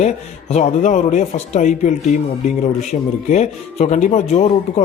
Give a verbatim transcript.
So அதுதான் அவருடைய first IPL team அப்படிங்கிற ஒரு விஷயம் இருக்குது. ஸோ கண்டிப்பாக ஜோ ரூட்டுக்கும்